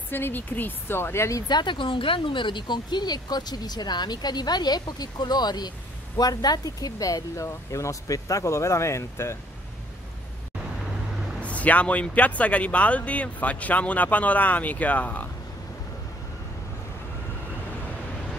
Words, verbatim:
di Cristo, realizzata con un gran numero di conchiglie e cocce di ceramica di varie epoche e colori. Guardate che bello! È uno spettacolo veramente! Siamo in piazza Garibaldi, facciamo una panoramica!